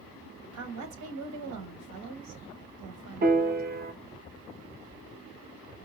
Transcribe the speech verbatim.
Um, let's be moving along, fellows. We'll find out.